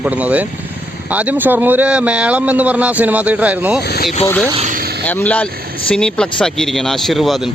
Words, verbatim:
പെടുന്നത്. ആദ്യം ഷൊർണൂർ മേളം എന്ന് പറഞ്ഞ സിനിമ തിയേറ്റർ ആയിരുന്നു. ഇപ്പോൾ ഇത് എംലാൽ സിനിപ്ലക്സ് ആക്കിയിരിക്കുകയാണ് ആശീർവാദിന്.